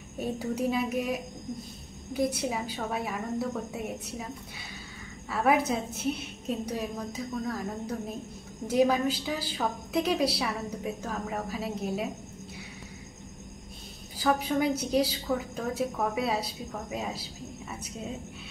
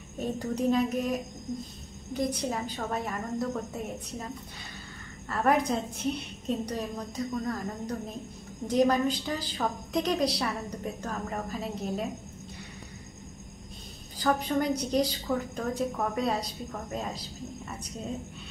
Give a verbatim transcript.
এই দুদিন আগে গেছিলাম, সবাই আনন্দ করতে গেছিলাম, আবার যাচ্ছি, কিন্তু এর মধ্যে কোনো আনন্দ নেই। যে মানুষটা সব থেকে বেশি আনন্দ পেত আমরা ওখানে গেলে, সব সময় জিজ্ঞেস করতো যে কবে আসবি কবে আসবি, আজকে